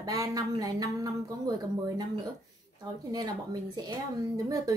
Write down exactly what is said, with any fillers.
ba năm là năm năm, có người còn mười năm nữa đó, cho nên là bọn mình sẽ giống như là tùy